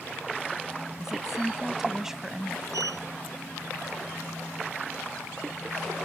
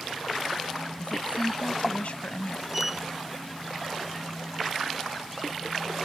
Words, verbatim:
Is it sinful to wish for a